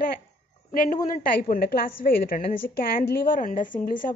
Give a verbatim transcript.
രണ്ട് മൂന്ന് ടൈപ്പ് ഉണ്ട്, ക്ലാസിഫൈ ചെയ്തിട്ടുണ്ട്. എന്ന് വെച്ചാൽ കാൻഡിലിവർ ഉണ്ട്, സിംപ്ലിസാ